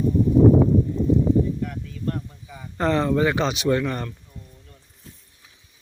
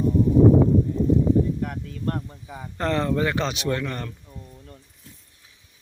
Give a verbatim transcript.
บรรยากาศดีมากเมืองการอ่าบรรยากาศสวยงาม